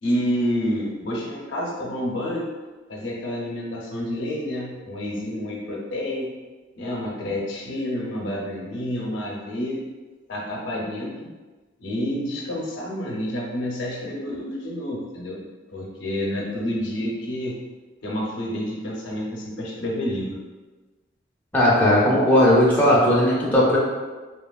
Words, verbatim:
E vou chegar em casa, tomar um banho, fazer aquela alimentação de lei, né? Um wheyzinho, um whey protein, né? Uma creatina, uma bananinha, uma aveia, tacar pra dentro e descansar, mano, e já começar a escrever o livro de novo, entendeu? Porque não é todo dia que tem uma fluidez de pensamento assim pra escrever livro. Ah, cara, concordo. Eu vou te falar, tô olhando aqui tua